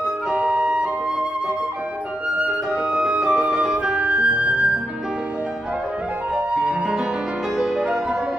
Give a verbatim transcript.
(no speech)